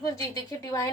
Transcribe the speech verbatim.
हो जी देखिए डिवाइन